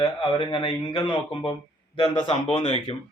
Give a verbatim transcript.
അവരിങ്ങനെ ഇൻകം നോക്കുമ്പം ഇതെന്താ സംഭവം എന്ന് ചോദിക്കും.